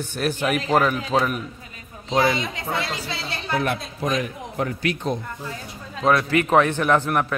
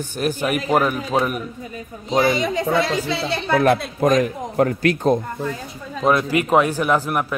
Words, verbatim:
Es, es ahí por el, por el, por el, por la cosita, por la, por el, por el pico, por el pico, ahí se le hace una pelota.